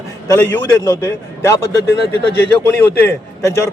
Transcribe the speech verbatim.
त्याला येऊ देत नव्हते. त्या पद्धतीनं तिथं जे जे कोणी होते त्यांच्यावर